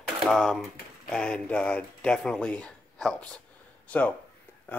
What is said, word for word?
um, and uh, definitely helps. So